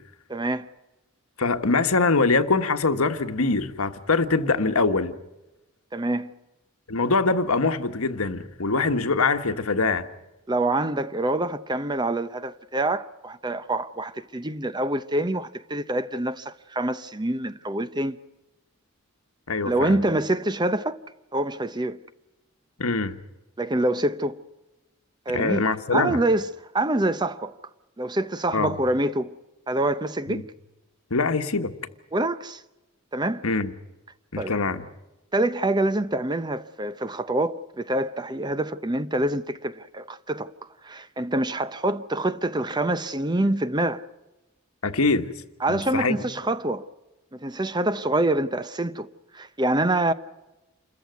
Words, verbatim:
تمام. فمثلا وليكن حصل ظرف كبير فهتضطر تبدأ من الأول. تمام. الموضوع ده بيبقى محبط جدا والواحد مش بيبقى عارف يتفاداه. لو عندك إرادة هتكمل على الهدف بتاعك وهت... وهتبتدي من الأول تاني، وهتبتدي تعد لنفسك خمس سنين من الأول تاني. أيوه لو أنت فعلا. ما سبتش هدفك هو مش هيسيبك، امم. لكن لو سبته آه مع هيرميك. عامل السلامة. زي عامل زي صاحبك، لو سبت صاحبك اه. ورميته هذا هو هيتمسك بيك، لا هيسيبك. والعكس. تمام. امم. طيب، تمام. تالت حاجة لازم تعملها في في الخطوات بتاعة تحقيق هدفك، إن أنت لازم تكتب خطتك. أنت مش هتحط خطة الخمس سنين في دماغك، أكيد. علشان ما تنساش مستحيل. خطوة، ما تنساش هدف صغير أنت قسمته. يعني أنا